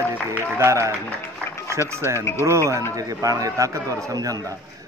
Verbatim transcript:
जेके इदारा आहिनि शख़्स आहिनि गुरू आहिनि जेके पाण खे ताक़तवर सम्झनि था